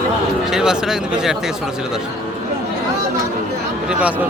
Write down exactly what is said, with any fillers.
সেই বাচ্চাটা কিন্তু বেশি এর থেকে ছোটো ছিল দর্শক। এটি পাঁচ